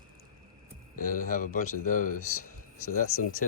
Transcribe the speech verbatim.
And I have a bunch of those. So that's some ten